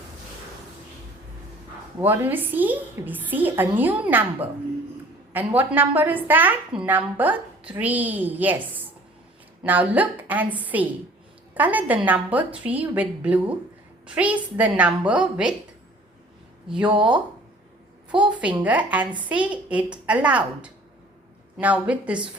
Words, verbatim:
What do we see? We see a new number. And what number is that? Number three. Yes. Now look and see. Color the number three with blue. Trace the number with your forefinger and say it aloud. Now with this